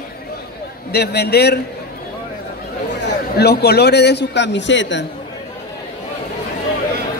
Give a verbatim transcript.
defender los colores de su camiseta.